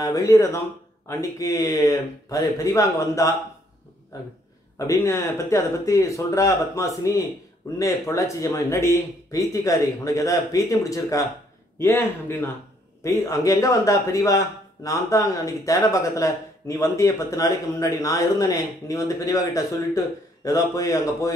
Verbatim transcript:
வெள்ளி ரதம் அன்னைக்கு பெரியவாங்க வந்தா அப்படின்னு பற்றி அதை பற்றி சொல்கிறா பத்மாசினி. உன்னே பொள்ளாச்சிஜம்மா என்னடி பீத்திக்காரி, உனக்கு எதாவது பீத்தியம் பிடிச்சிருக்கா? ஏன் அப்படின்னா, பெய் அங்கே எங்கே வந்தா பெரியவா? நான் தான் அன்றைக்கி தேனை பக்கத்தில் நீ வந்தியே பத்து நாளைக்கு முன்னாடி நான் இருந்தனே, நீ வந்து பெரியவா கிட்ட சொல்லிட்டு ஏதோ போய் அங்கே போய்